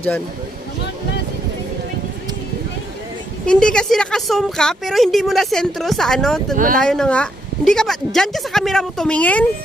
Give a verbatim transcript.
Diyan. Hindi kasi naka-zoom ka, pero hindi mo na sentro sa ano, malayo na nga. Hindi ka ba, dyan ka sa camera mo tumingin?